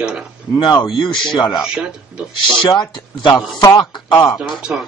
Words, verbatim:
Shut up. No, you okay? shut up. Shut the fuck Shut the up. fuck up. Stop talking.